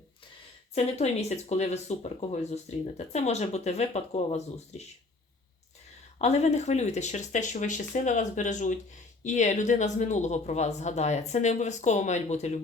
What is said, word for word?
Це не той місяць, коли ви супер когось зустрінете. Це може бути випадкова зустріч. Але ви не хвилюйтесь через те, що вищі сили вас бережуть, і людина з минулого про вас згадає. Це не обов'язково мають бути любові.